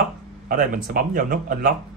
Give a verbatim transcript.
ở đây mình sẽ bấm vào nút unlock.